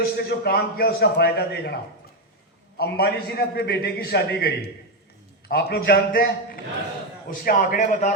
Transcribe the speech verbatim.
इसने जो काम किया उसका फायदा देखना। अंबानी जी ने अपने बेटे की शादी करी, आप लोग जानते हैं, उसके आंकड़े बता